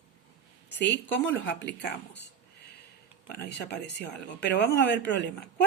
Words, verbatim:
¿Sí? ¿Cómo los aplicamos? Bueno, ahí ya apareció algo, pero vamos a ver el problema.